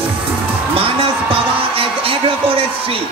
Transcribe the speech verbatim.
Manas Pawar as agroforestry.